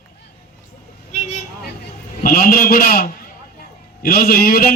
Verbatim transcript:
మనమందరం కూడా ఈరోజు ఈ విధంగా